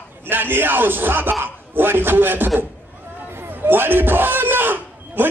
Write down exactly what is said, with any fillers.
ndani yao saba walikuwepo. Walipoona